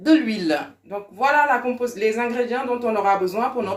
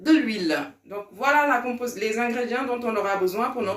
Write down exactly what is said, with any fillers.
de l'huile. Donc voilà la compos- les ingrédients dont on aura besoin pour notre